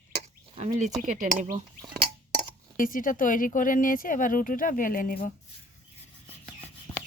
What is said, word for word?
আমি লিচি কেটে নেব। লিচিটা তৈরি করে নিয়েছি, এবার রুটিটা বেলে নেব।